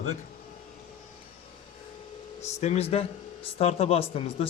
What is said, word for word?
Sistemimizde start'a bastığımızda